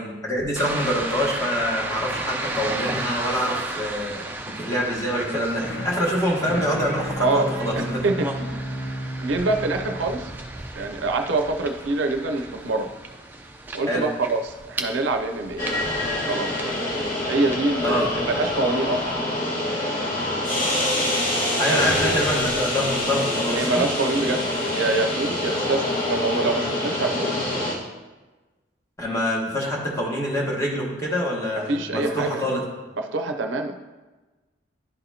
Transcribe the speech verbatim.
الحاجات دي صراحة ما جربتهاش، فما اعرفش حتى قوانينها ولا اعرف آه، بتتلعب ازاي ولا الكلام ده. اخر اشوفهم فاهم يقعدوا يعملوا حركات اه وخلاص. جيت بقى في الاخر خالص، يعني قعدت بقى فتره كتيره جدا مش بتمرن. قلت بقى حلو. خلاص احنا هنلعب ام ام ايه، هي دي اللي اه ما لهاش قوانين اصلا، ايوه انا عارف تقريبا ان انت ده مضطر هي خلاص. مالهاش قوانين بجد، يا يا فلوس يا استثمر، ولو ما استثمرتش هتخسر. ما ما فيهاش حتى قوانين اللي هي بالرجل وكده ولا مفيش اي مفتوحة حاجه، خالص؟ مفتوحه تماما.